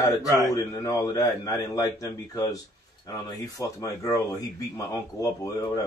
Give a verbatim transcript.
attitude right. and, and all of that, and I didn't like them because, I don't know, he fucked my girl or he beat my uncle up or whatever.